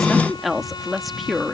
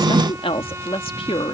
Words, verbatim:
Nothing else less pure